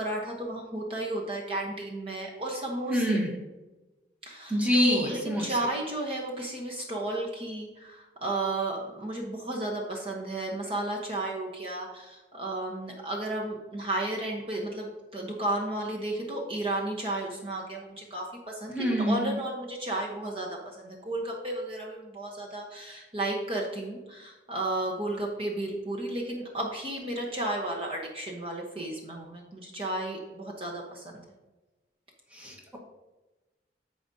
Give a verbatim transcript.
पराठा तो वहाँ होता ही होता है कैंटीन में, और समोसे। हुँ। तो जी, लेकिन समोसे। चाय जो है वो किसी भी स्टॉल की अ, मुझे बहुत ज़्यादा पसंद है। मसाला चाय हो गया, अम, अगर हम हायर एंड पे मतलब द- दुकान वाली देखें तो ईरानी चाय उसमें आ गया, वो मुझे काफ़ी पसंद। लेकिन ऑल एंड हुँ। ऑल मुझे चाय बहुत ज़्यादा पसंद है। गोलगप्पे वगैरह भी मैं बहुत ज़्यादा लाइक करती हूँ, अ, गोलगप्पे भेलपूरी। लेकिन अभी मेरा चाय वाला एडिक्शन वाले फेज़ में हूँ मैं, मुझे चाय बहुत ज़्यादा पसंद है।